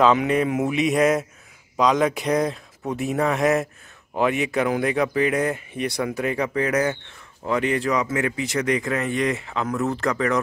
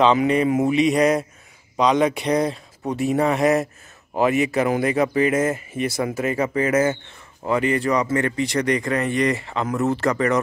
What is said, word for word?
सामने मूली है, पालक है, पुदीना है और ये करौंदे का पेड़ है, ये संतरे का पेड़ है और ये जो आप मेरे पीछे देख रहे हैं ये अमरूद का पेड़। और